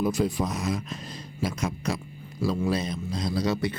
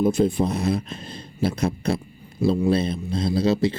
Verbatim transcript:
รถไฟฟ้านะครับกับโรงแรมนะฮะแล้วก็ไป